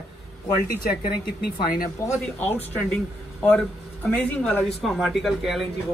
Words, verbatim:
quality check करें कितनी fine है, बहुत ही आउटस्टैंडिंग और अमेजिंग वाला जिसको हम आर्टिकल कह लें जी वो